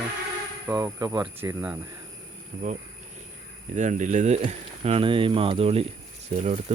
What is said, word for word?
ഒക്കെ പറിച്ചിരുന്നതാണ്. അപ്പോൾ ഇത് കണ്ടില്ല, ഇത് ആണ് ഈ മാതോളി ചിലയിടത്ത്